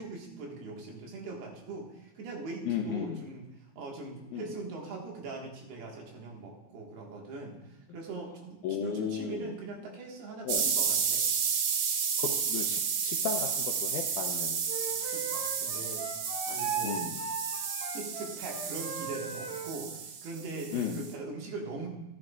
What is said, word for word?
키우고 싶은 그 욕심도 생겨가지고 그냥 웨이트로 음. 좀 어 좀 헬스 운동하고 그 다음에 집에 가서 저녁 먹고 그러거든. 그래서 요즘 취미는 그냥 딱 헬스 하나 뿐인 것 같아. 그, 식단 같은 것도 해? 아니면? 근데 아니고 식스팩 그런 기대는 없고 그런데 음. 그 음식을 너무